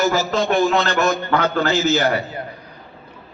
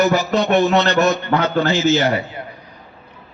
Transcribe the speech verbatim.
भक्तों को उन्होंने बहुत महत्व नहीं दिया है।